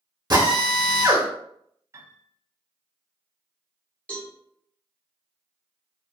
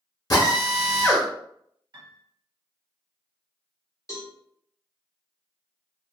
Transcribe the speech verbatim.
(no speech)